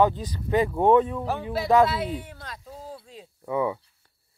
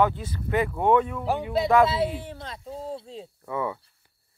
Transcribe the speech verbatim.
O Claudice pegou e o, e o Davi. Aí, matou, Vitor. Ó.